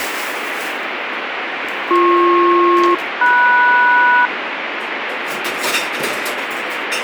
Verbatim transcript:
(no speech)